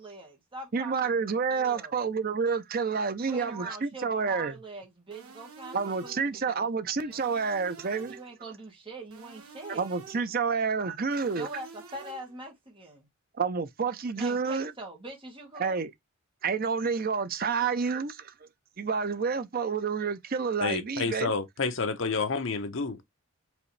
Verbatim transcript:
legs. Stop you might as well fuck with a real killer like me. I'm gonna treat your ass. Legs, bitch. Go find I'm gonna treat your I'm gonna treat your ass, baby. You ain't gonna do shit. You ain't shit. I'm gonna treat your ass good. Your ass a fat ass Mexican. I'm gonna fuck you good. So, bitch, is you cool? Hey, ain't no nigga gonna tie you. You might as well fuck with a real killer like hey, me, peso, baby. Peso, that go your homie in the goo.